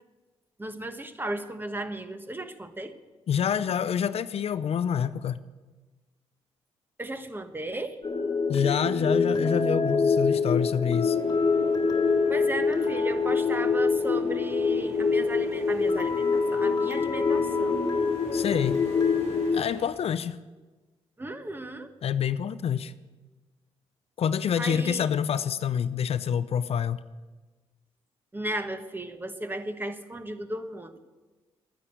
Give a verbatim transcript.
nos meus stories com meus amigos. Eu já te contei? Já, já, eu já até vi algumas na época. Eu já te mandei? Já, já, já, eu já vi alguns dos seus stories sobre isso. Pois é, meu filho, eu postava sobre a, minhas aliment... a, minhas alimentação, a minha alimentação. Sei. É importante. Uhum. É bem importante. Quando eu tiver dinheiro, quem Aí, sabe eu não faço isso também. Deixar de ser low profile. né, meu filho, você vai ficar escondido do mundo.